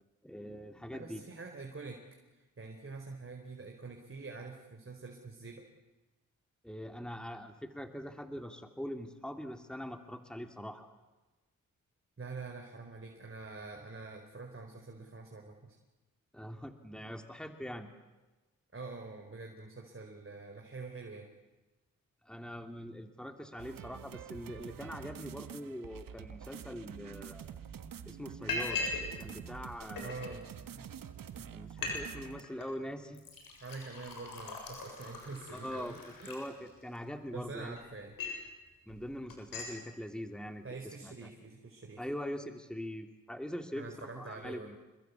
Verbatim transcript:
آه، الحاجات بس في دي. حاجات ايكونيك، يعني في مثلا حاجات جديدة ايكونيك، في عارف مسلسل اسمه الزيبق؟ آه، انا على فكره كذا حد رشحه لي من اصحابي، بس انا ما اتفرجتش عليه بصراحه. لا لا لا، حرام عليك، انا انا اتفرجت على المسلسل ده خمس مرات مثلا. ده يستحق يعني. اه اه آه، بجد مسلسل آه، لا، حلو حلو يعني. انا ما اتفرجتش عليه بصراحه، بس اللي اللي كان عجبني برضو كان مسلسل آه، اسمه الصياد. كان بتاع اه، آه، مش فاكر اسم الممثل قوي، ناسي. انا كمان برضه مش فاكر اسمه الممثل اه بس هو ك- كان عجبني بس برضو انا يعني. عارفه يعني. من ضمن المسلسلات اللي كانت لذيذه يعني، بتاع كنت يوسف سمعتها. الشريف، يوسف الشريف. ايوه يوسف الشريف، يوسف الشريف انا بصراحه اتفرجت عليه عمال برضه.